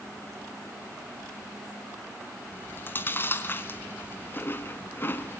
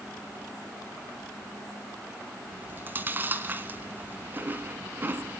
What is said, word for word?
(no speech)